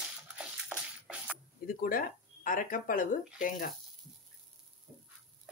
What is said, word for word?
இது கூட அரை கப் அளவு தேங்காய்.